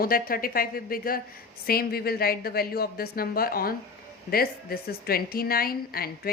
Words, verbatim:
Know that thirty-five is bigger. Same, we will write the value of this number on this. This is twenty-nine and twenty.